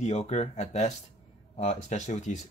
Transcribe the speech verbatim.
mediocre at best, uh, especially with these